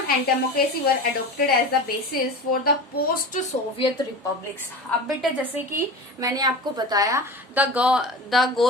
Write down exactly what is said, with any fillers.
and democracy were adopted as the basis for the post-Soviet republics. अब बेटा जैसे कि मैंने आपको बताया, the the